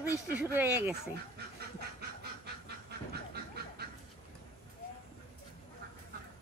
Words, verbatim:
বৃষ্টি শুরু হয়ে গেছে।